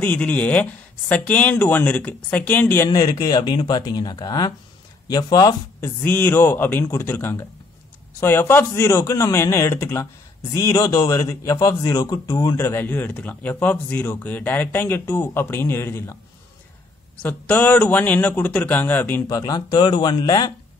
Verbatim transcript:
இதுலயே second one இருக்கு. Second என்ன இருக்கு அப்படின்னு பாத்தீங்கன்னாக்கா f of zero அப்படின்னு கொடுத்திருக்காங்க. சோ f of zero க்கு நம்ம என்ன எடுத்துக்கலாம்? zero தோ வருது. f of zero க்கு two ன்ற வேல்யூ எடுத்துக்கலாம். f of zero க்கு டைரக்டா இங்க two அப்படின்னு எழுதிடலாம். சோ third one என்ன கொடுத்திருக்காங்க அப்படின்னு பார்க்கலாம். third one ல